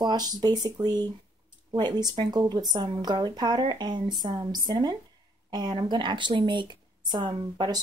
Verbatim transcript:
wash is basically lightly sprinkled with some garlic powder and some cinnamon, and I'm going to actually make some butterscotch